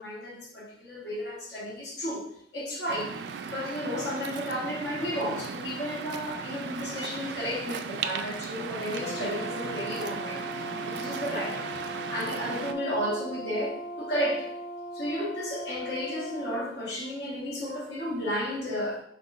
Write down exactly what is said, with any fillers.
mind that this particular way that I'm studying is true. It's right. But you know, sometimes the tablet might be wrong. So even if uh, you know, this question is correct method, and actually whatever you're studying is the very wrong way. This is the right. And the other one will also be there to correct. So you know, this encourages a lot of questioning and any sort of you know blind uh,